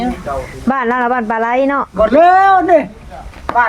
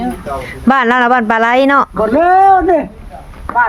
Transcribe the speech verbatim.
บ้านนั่นน่ะบ้านปลาไหลเนาะบ่แล้วนี่บ้าน